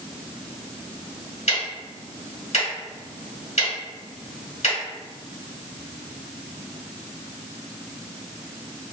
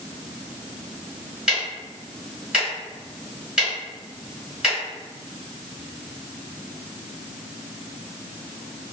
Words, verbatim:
(no speech)